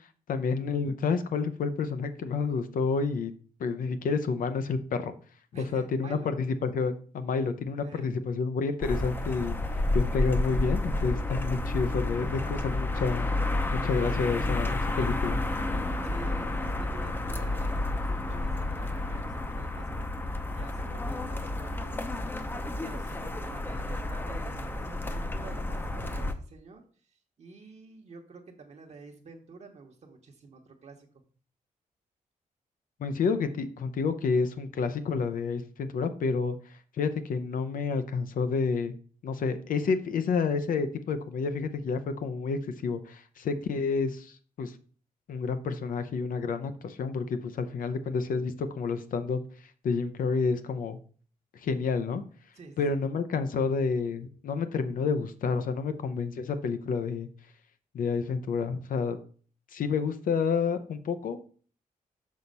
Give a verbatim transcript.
También el, ¿sabes cuál fue el personaje que más nos gustó? Y pues ni siquiera es humano, es el perro. O sea, tiene una Milo. participación, a Milo, tiene una Eh, participación muy interesante y pues pega muy bien. Entonces está muy chido, o sea, le, le causa mucha, mucha gracia a esa, esa película. sí, sí, tiene, tiene mucha mucha mucha mucha gracia. Y hace poco, hace un año, a diciembre, salió el documental de Las Vegas, entonces también muy bueno ese señor. Y yo creo que también la de Ace Ventura me gusta muchísimo, otro clásico. Coincido que ti- contigo que es un clásico la de Ace Ventura, pero fíjate que no me alcanzó de, no sé, ese, esa, ese tipo de comedia, fíjate que ya fue como muy excesivo. Sé que es pues un gran personaje y una gran actuación, porque pues al final de cuentas si has visto como los stand-up de Jim Carrey es como genial, ¿no? Sí, sí, Pero no sí. me alcanzó de, no me terminó de gustar, o sea, no me convenció esa película de, de Ace Ventura. O sea, sí me gusta un poco